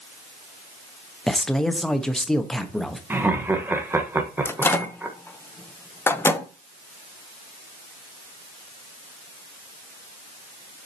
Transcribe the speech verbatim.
Best lay aside your steel cap, Ralph.